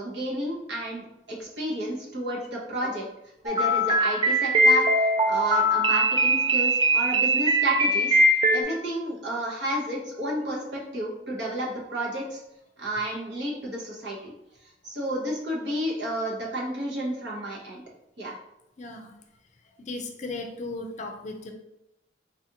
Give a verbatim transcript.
gaining and experience towards the project, whether it's a I T sector or a marketing skills or a business strategies. Everything uh, has its own perspective to develop the projects and lead to the society. So this could be uh, the conclusion from my end. Yeah. Yeah, it is great to talk with you.